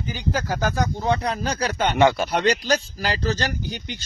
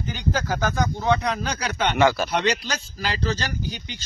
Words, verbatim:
अतिरिक्त खताचा पुरवठा न करता हवेतलंच नायट्रोजन ही पीक